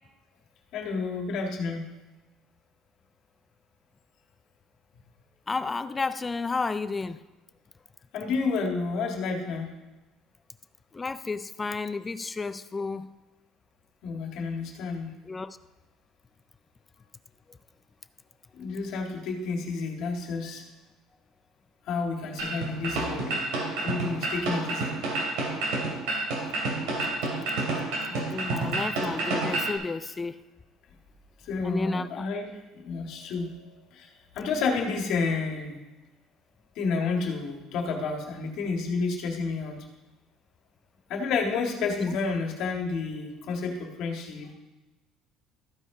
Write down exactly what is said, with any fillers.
Hello, good afternoon. Um, uh, good afternoon. How are you doing? I'm doing well. oh, How's life now? Life is fine, a bit stressful. Oh, I can understand. Yes. You just have to take things easy. That's just how we can survive in this world. Everything is taking it easy. I mean, uh, life now, they, so they say. So And then, uh, I, that's true. I'm just having this uh, thing I want to talk about, and the thing is really stressing me out. I feel like most persons don't understand the concept of friendship